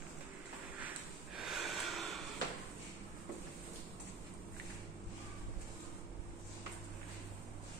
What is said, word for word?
(no speech)